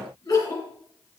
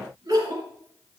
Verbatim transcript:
(no speech)